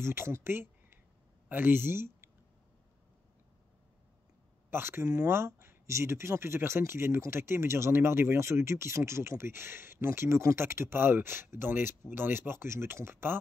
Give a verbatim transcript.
vous trompez, allez-y. Parce que moi, j'ai de plus en plus de personnes qui viennent me contacter et me dire j'en ai marre des voyants sur YouTube qui sont toujours trompés. Donc ils ne me contactent pas euh, dans l'espoir que je ne me trompe pas.